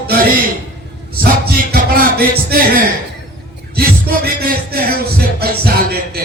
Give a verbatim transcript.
दही सब्जी कपड़ा बेचते हैं, जिसको भी बेचते हैं उससे पैसा लेते हैं।